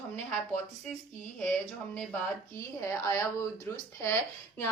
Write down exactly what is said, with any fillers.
हमने हाइपोथेसिस की है, जो हमने बात की है, आया वो दुरुस्त है।